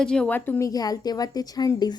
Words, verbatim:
जेव्हा तुम्ही घ्याल तेव्हा ते छान डिझाईन